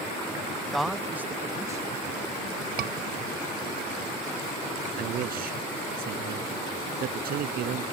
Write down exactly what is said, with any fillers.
God is the producer. I wish, said he, that the chili feeling